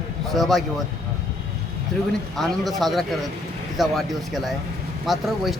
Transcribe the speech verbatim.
सहभागी होत त्रिगुणित आनंद साजरा करत तिचा वाढदिवस केला आहे. मात्र वैष्णव